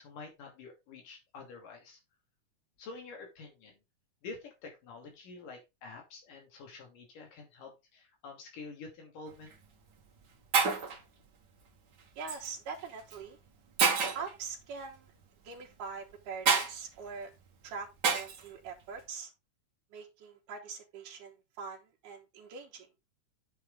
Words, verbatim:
who might not be reached otherwise. So, in your opinion, do you think technology like apps and social media can help um, scale youth involvement? Yes, definitely. Apps can gamify preparedness or track volunteer efforts, making participation fun and engaging.